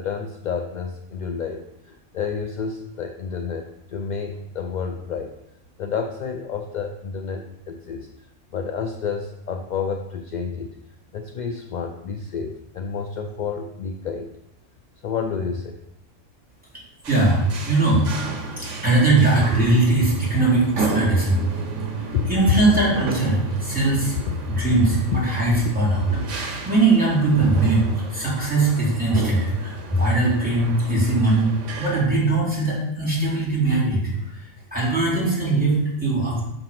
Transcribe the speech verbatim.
turns darkness into light, that uses the internet to make the world bright. The dark side of the internet exists, but us does our power to change it. Let's be smart, be safe, and most of all, be kind. So, what do you say? Yeah, you know, another dark reality is economic exploitation. Influencer culture sells dreams but hides burnout. Many young people believe success is instant. Viral fame, easy money, but they don't see the instability behind it. Algorithms can lift you up